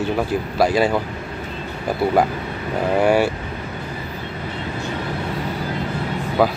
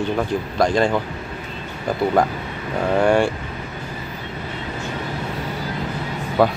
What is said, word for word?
Chúng ta chỉ đẩy cái này thôi và tụt lại đấy. Và